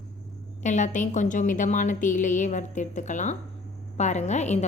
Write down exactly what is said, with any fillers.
எல்லாத்தையும் கொஞ்சம் மிதமான தீயிலேயே வறுத்து எடுத்துக்கலாம். பாருங்கள், இந்த